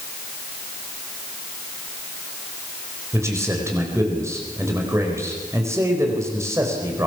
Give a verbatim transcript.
But you said to my goodness and to my grace, and say that it was necessity brought